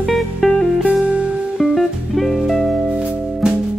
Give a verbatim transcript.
(no speech)